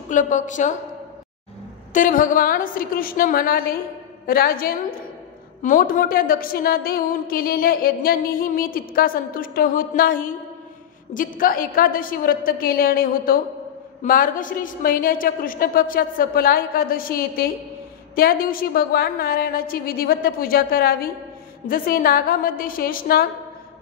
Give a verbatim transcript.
शुक्ल पक्ष। तर भगवान श्रीकृष्ण म्हणाले, राजेंद्र, मोठमोठ्या दक्षिणा देऊन केलेल्या यज्ञांनीही मी तितका संतुष्ट होत नाही जितका एकादशी व्रत केल्याने होतो। मार्गशीर्ष महिन्याच्या कृष्ण पक्षात सफला एकादशी येते। त्या दिवशी भगवान नारायणाची विधिवत पूजा करावी। जसे नागामध्ये शेषनाग,